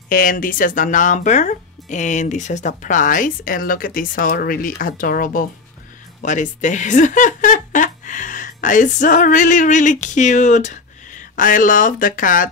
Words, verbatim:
And this is the number, and this is the price. And look at this, so really adorable. What is this? It's so really, really cute. I love the cat.